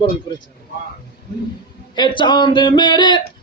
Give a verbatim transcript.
মৃত্যুবরণ করেছেন। এ চাঁদ মেরে